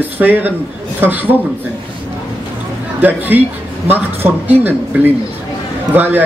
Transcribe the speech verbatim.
Sphären verschwommen sind. Der Krieg macht von innen blind, weil er